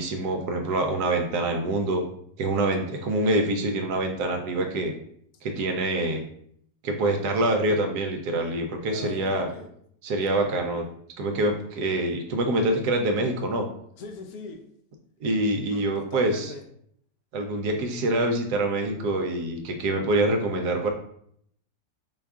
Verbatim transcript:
por ejemplo, una ventana del mundo, que es, una, ven- es como un edificio y tiene una ventana arriba que, que tiene, que puede estar al lado de arriba también, literal. Y yo creo que Ah, ok, sería, ok. sería bacano. Que, me- que, me- que- tú me comentaste que eras de México, ¿no? Sí, sí, sí, Y, y to- yo, pues, totalmente. algún día quisiera visitar a México y que, que me podrías recomendar